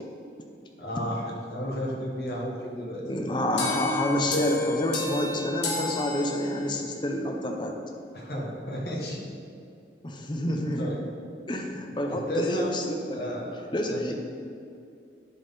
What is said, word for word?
اه اول حاجه تكتب بيها هقول لك دلوقتي. اه همشيها لك قدامك مواد فعلا فرصة عادية عشان يعني لسه ستيل افضل بعد. ماشي. طيب. طيب حط ايه التاسع. بس. آه. لسه